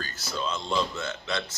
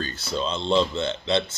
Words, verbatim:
So I love that. That's